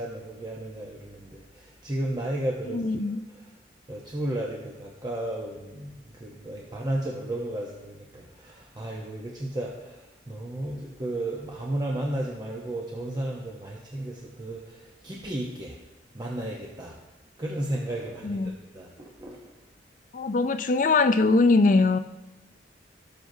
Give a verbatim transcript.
어떻게 하느냐 그러는데 지금 나이가 들어서 음. 죽을 날이 가까운 그 반환점을 넘어가서 보니까 아이고 이거 진짜 너무 그 아무나 만나지 말고 좋은 사람들 많이 챙겨서 더 깊이 있게 만나야겠다 그런 생각이 많이 듭니다. 어, 너무 중요한 교훈이네요.